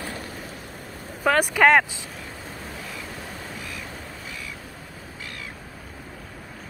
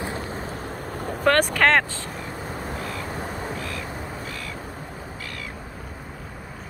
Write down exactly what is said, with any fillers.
First catch.